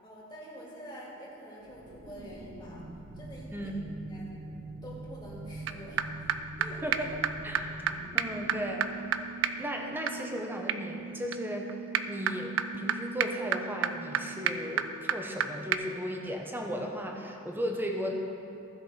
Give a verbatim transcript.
呃，但是我现在也可能是我出国的原因吧，真的一点盐都不能吃。嗯，对。那那其实我想问你，就是你平时做菜的话，你是做什么就是多一点？像我的话，我做的最多